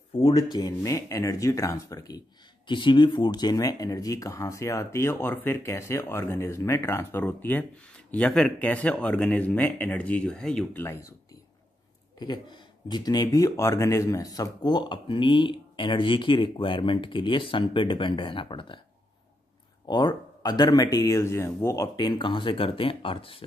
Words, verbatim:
Food chain में energy transfer की। किसी भी फूड चेन में एनर्जी कहाँ से आती है और फिर कैसे ऑर्गेनिज्म में ट्रांसफर होती है, या फिर कैसे ऑर्गेनिज्म में एनर्जी जो है यूटिलाइज होती है। ठीक है, जितने भी ऑर्गेनिज्म हैं सबको अपनी एनर्जी की रिक्वायरमेंट के लिए सन पे डिपेंड रहना पड़ता है, और अदर मटेरियल्स जो हैं वो ऑब्टेन कहाँ से करते हैं, अर्थ से।